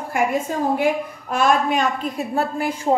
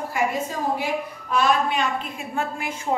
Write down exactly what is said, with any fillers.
खैरियत से होंगे। आज मैं आपकी खिदमत में